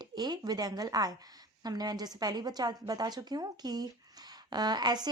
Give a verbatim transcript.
A with angle आई। हमने जैसे पहले ही बता बता चुकी हूँ कि ऐसे